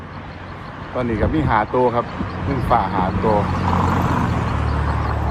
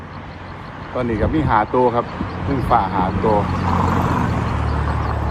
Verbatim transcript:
ตอนนี้ก็มีหาตัวครับเพิ่งฝ่าหาตัว